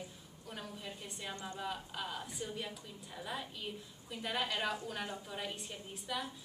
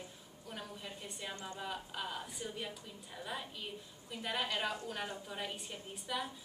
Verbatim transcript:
una mujer que se llamaba uh, Sylvia Quintela, y Quintela era una doctora izquierdista